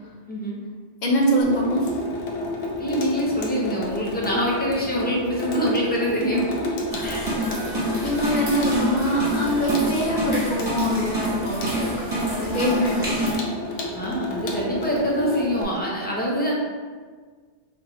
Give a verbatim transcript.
ம்ஹ்ம். என்னன்னு சொல்லுங்க பாப்போம். இல்ல நீங்களே சொல்லிருங்க. உங்களுக்கு நான் விட்ட விஷயம் உங்களுக்கு பிடிச்சிருந்தது உங்களுக்கு தானே தெரியும். இன்னொன்னு என்னன்னா, அங்க தேவைப்படுமோ அப்படின்னு எனக்கு தேவைப்படும். ஆ அது கண்டிப்பா இருக்க தான் செய்யும். அ அதாவது